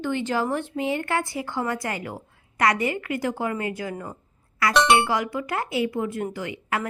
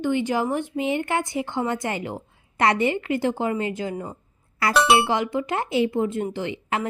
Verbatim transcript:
দুই যমজ মেয়ের কাছে ক্ষমা চাইল তাদের কৃতকর্মের জন্য। আজকের গল্পটা এই পর্যন্তই।